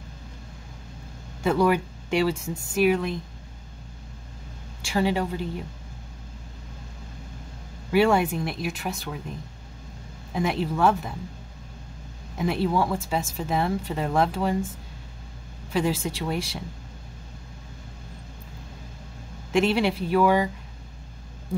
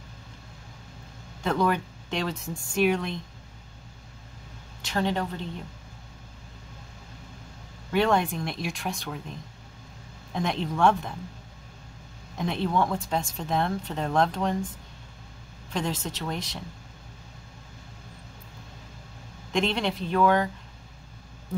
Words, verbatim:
that, Lord, they would sincerely turn it over to you, realizing that you're trustworthy and that you love them and that you want what's best for them, for their loved ones, for their situation. That even if your